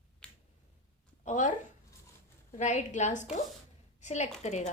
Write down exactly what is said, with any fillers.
और right glass को select करेगा।